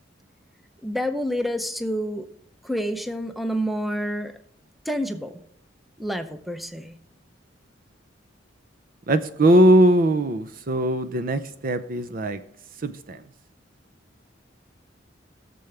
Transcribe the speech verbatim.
That will lead us to creation on a more tangible level, per se. Let's go. So the next step is like substance.